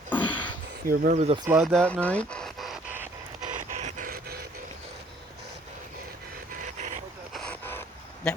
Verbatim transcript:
You remember the flood that night? That